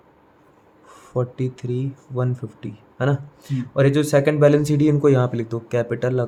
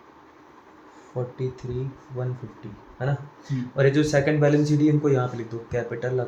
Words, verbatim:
Forty three one fifty है ना। और ये जो सेकंड बैलेंस शीट है इनको यहाँ पे लिख दो, कैपिटल